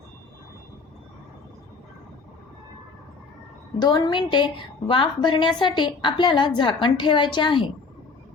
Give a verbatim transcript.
दोन मिनिटे वाफ भरण्यासाठी आपल्याला झाकण ठेवायचे आहे.